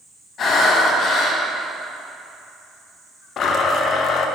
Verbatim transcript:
(no speech)